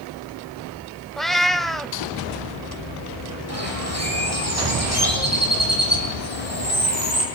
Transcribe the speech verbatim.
(no speech)